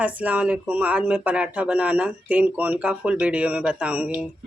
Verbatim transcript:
अस्सलाम वालेकुम। आज मैं पराठा बनाना तीन कोण का फुल वीडियो में बताऊंगी।